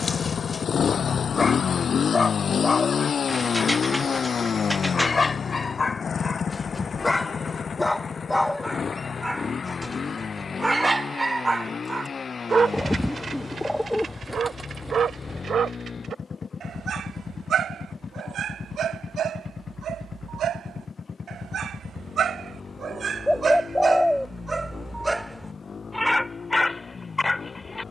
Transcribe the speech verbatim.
(no speech)